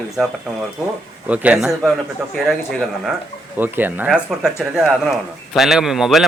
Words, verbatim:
విశాఖపట్నం వరకు ఓకే అన్న ప్రతి ఒక్క ఏరియాకి చేయగలనా ఓకే అన్న ట్రాన్స్పోర్ట్ ఖర్చు అనేది అదనం అన్న ఫైనల్గా మీ మొబైల్